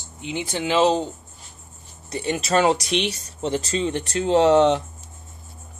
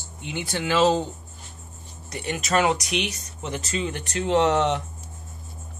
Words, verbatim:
you need to know the internal teeth, or the two, the two, uh,